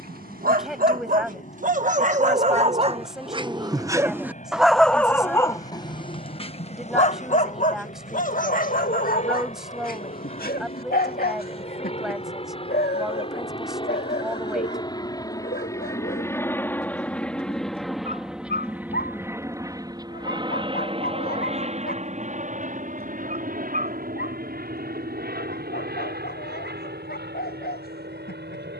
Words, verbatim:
We can't do without it. It corresponds to an essential need of togetherness in society. He did not choose any back street life. He rode slowly, with uplifted head and free glances, along the principal street all the way to